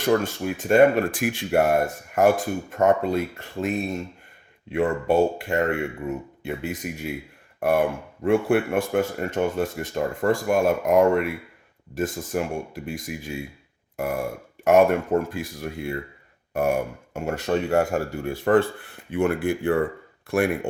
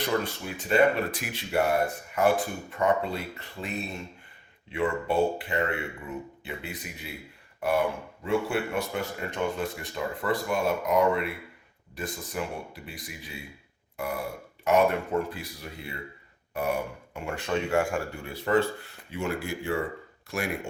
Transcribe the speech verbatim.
Short and sweet. Today I'm going to teach you guys how to properly clean your bolt carrier group, your B C G. Um, real quick, no special intros, let's get started. First of all, I've already disassembled the B C G. Uh, all the important pieces are here. Um, I'm going to show you guys how to do this. First, you want to get your cleaning